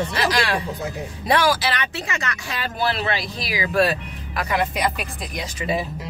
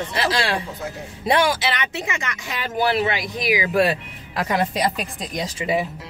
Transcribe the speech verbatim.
Uh-uh. Like that. No, and I think I got had one right here, but I kind of fi I fixed it yesterday.